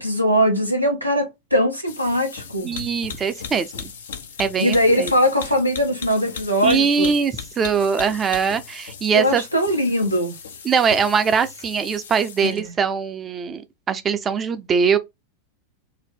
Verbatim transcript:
episódios. Ele é um cara tão simpático. Isso, é esse mesmo. É bem e daí ele mesmo. Fala com a família no final do episódio. Isso, aham. Uh-huh. E Eu essa... acho tão lindo. Não, é uma gracinha. E os pais dele é. são... Acho que eles são judeus.